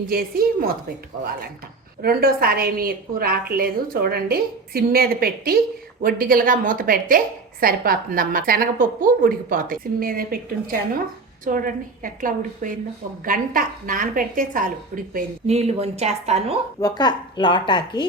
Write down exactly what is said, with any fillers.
చేసి మూత పెట్టుకోవాలంట. రెండోసారి ఏమీ ఎక్కువ రావట్లేదు చూడండి. సిమ్ మీద పెట్టి ఒడ్డిగలుగా మూత పెడితే సరిపోతుందమ్మా. శనగపప్పు ఉడికిపోతాయి. సిమ్ మీద పెట్టి ఉంచాను చూడండి ఎట్లా ఉడికిపోయిందో. ఒక గంట నానబెడితే చాలు ఉడికిపోయింది. నీళ్లు వంచేస్తాను. ఒక లోటాకి